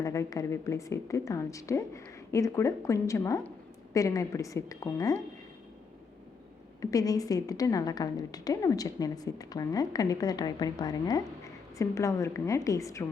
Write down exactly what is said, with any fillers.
மிளகாய் கருவேப்பிலை சேர்த்து தாளிச்சிட்டு இது கூட கொஞ்சமாக பெருங்காயப்பொடி சேர்த்துக்கோங்க. இப்போ இதையும் சேர்த்துட்டு நல்லா கலந்து விட்டுட்டு நம்ம சட்னியில் சேர்த்துக்கலாங்க. கண்டிப்பாக அதை ட்ரை பண்ணி பாருங்கள். சிம்பிளாகவும் இருக்குங்க, டேஸ்ட் ரொம்ப